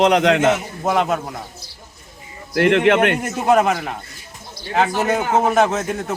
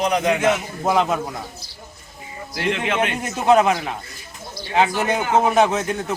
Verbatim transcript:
বলা যায় না, বলা পারবো না। এইটা কি আপনি কিছু করা পারে না, একজনের কবলটা হয়ে দিলে তো